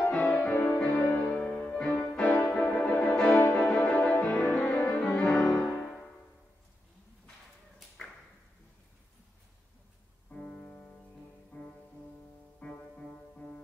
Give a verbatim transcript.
(no speech)